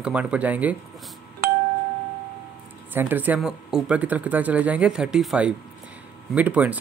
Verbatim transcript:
command पर जाएंगे, centre से हम ऊपर की तरफ कितना चले जाएंगे थर्टी फाइव, मिड पॉइंट